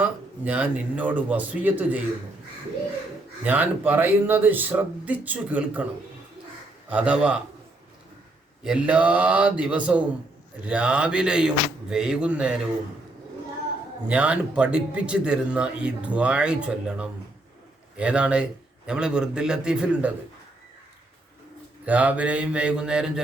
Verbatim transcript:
ഞാൻ നിന്നോട് വസിയത്ത് ചെയ്യുന്നു, ഞാൻ പറയുന്നത് ശ്രദ്ധിച്ചു കേൾക്കണം. അഥവാ എല്ലാ ദിവസവും രാവിലെയും വൈകുന്നേരവും ഞാൻ പഠിപ്പിച്ചു തരുന്ന ഈ ദുആ ചൊല്ലണം. ഏതാണ്? നമ്മൾ വിർദുൽ ലത്തീഫിലുണ്ടത്. രാവിലെയും വൈകുന്നേരം